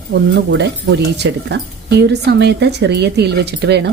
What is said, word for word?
ഒന്നുകൂടെ മുരിയിച്ചെടുക്കാം. ഈ ഒരു സമയത്ത് ചെറിയ തീയിൽ വെച്ചിട്ട് വേണം